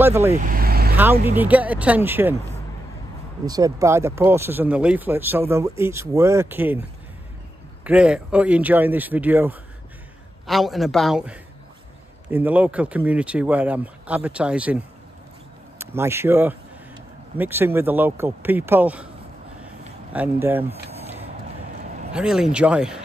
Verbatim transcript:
Cleverly, how did he get attention? He said by the posters and the leaflets, so the, it's working. Great, hope you're enjoying this video. Out and about in the local community where I'm advertising my show, mixing with the local people, and um, I really enjoy